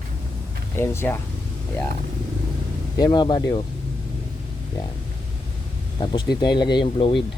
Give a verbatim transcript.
Ayan siya. Ayan. Ayan mga buddy oh. Ayan. Tapos dito ilagay yung fluid.